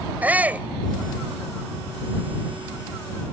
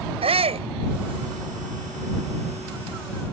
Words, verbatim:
Hey!